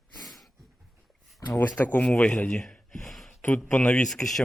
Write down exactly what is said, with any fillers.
ось в такому вигляді. Тут по навіски ще